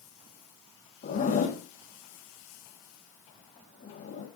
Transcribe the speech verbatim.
(no speech)